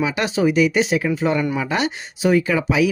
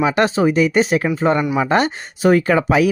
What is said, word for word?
అనమాట. సో ఇదైతే second floor అనమాట. సో ఇక్కడ పై